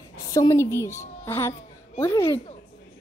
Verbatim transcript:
so many views. I have one hundred